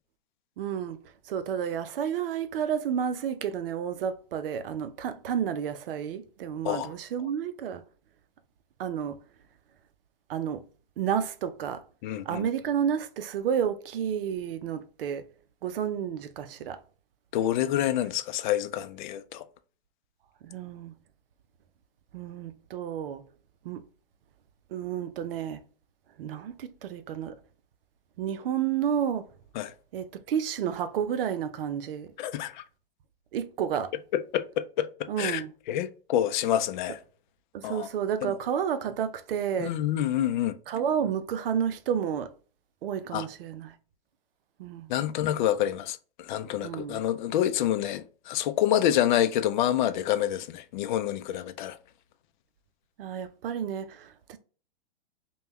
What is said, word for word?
うん、そう、ただ野菜は相変わらずまずいけどね、大雑把で、あの、た、単なる野菜でもまあどうあ、しようもないから、あの、あの、ナスとか、うんうん。アメリカのナスってすごい大きいのってご存知かしら。どれぐらいなんですか、サイズ感で言うと。うん、うーんと、う、うーんとね、なんて言ったらいいかな。日本の、はい。えっと、ティッシュの箱ぐらいな感じ。いっこが。うん。結構しますね。あ、そうそう。だから皮でも、が硬くて、うんうんうんうん。皮を剥く派の人も多いかもあ、しれない。うん。なんとなくわかります。なんとなく。あうん。の、ドイツもね、そこまでじゃないけど、まあまあデカめですね。日本のに比べたら。あー、やっぱりね、